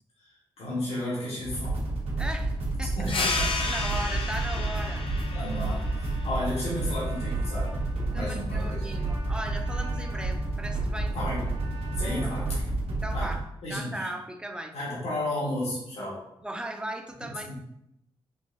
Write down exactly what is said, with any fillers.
Pronto, chega agora fiquei cheio de fome. Na hora, está na hora. Está na hora. Olha, gostei de falar contigo, Sara. Olha, falamos em breve, parece-te bem? Está bem. Sim, claro. Então vá, tchau, tchau, fica bem. Vai para o almoço, tchau. Vai, vai, tu também.